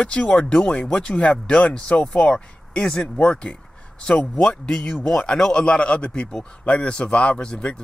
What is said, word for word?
what you are doing, what you have done so far isn't working. So what do you want? I know a lot of other people, like the survivors and victims,